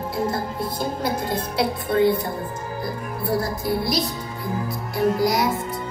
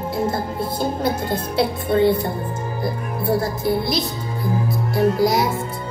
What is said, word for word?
and that begint met respect voor jezelf, zodat je licht bent en blijft